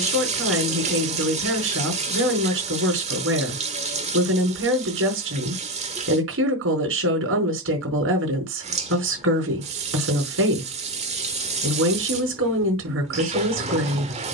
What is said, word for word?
a short time he came to the repair shop, very much the worse for wear, with an impaired digestion and a cuticle that showed unmistakable evidence of scurvy, lesson of faith. And when she was going into her chrysalis grave,